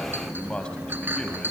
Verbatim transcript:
uh, remastered to begin with.